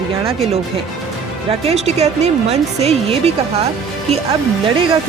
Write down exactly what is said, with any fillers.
हरियाणा के लोग हैं। राकेश टिकैत ने मंच से ये भी कहा कि अब लड़ेगा